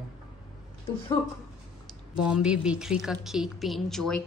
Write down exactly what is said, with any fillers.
तुम लोग बॉम्बे बेकरी का केक पे एंजॉय